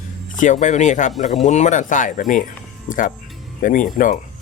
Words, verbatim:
เสียบไปแบบนี้ครับแล้วก็หมุนมาด้านซ้ายแบบนี้นะครับแบบนี้พี่น้อง